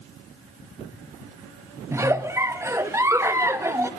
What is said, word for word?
(no speech)